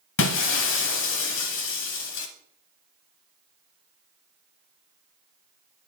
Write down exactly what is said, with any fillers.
(no speech)